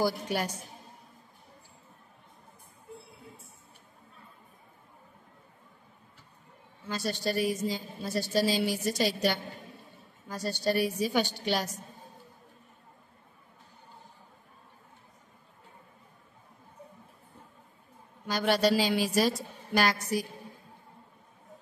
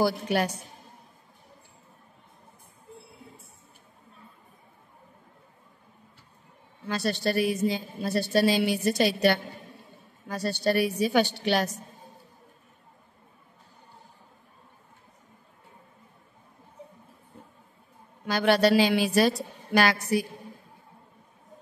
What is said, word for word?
fourth class. My sister is my sister name is Chaitra. My sister is the first class. My brother name is Maxi.